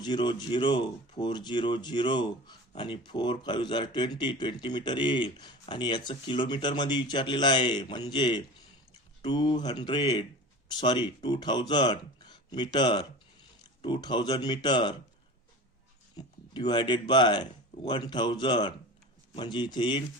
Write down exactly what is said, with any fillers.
zero zero four zero zero आणि four five जार twenty twenty metre येईल आणि याचं किलोमीटरमध्ये विचारलेलं आहे म्हणजे two hundred sorry two thousand metre two thousand metre divided by one thousand म्हणजे इथे येईल